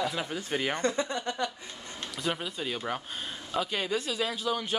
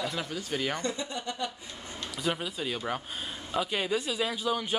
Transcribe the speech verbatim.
That's enough for this video. That's enough for this video, bro. Okay, this is Angelo and Joe.